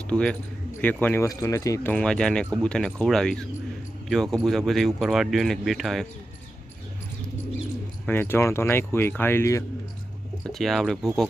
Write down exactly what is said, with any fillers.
વસ્તુ છે, ફેંકવાની વસ્તુ નથી. તો હું આજે આને કબૂતરને ખવડાવીશ. જો કબૂતર બધી ઉપર વાડીઓને જ બેઠા છે અને ચણ તો નાખ્યું એ ખાઈ લઈએ. પછી આપણે ભૂકો